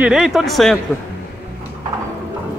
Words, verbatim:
Direita ou de centro?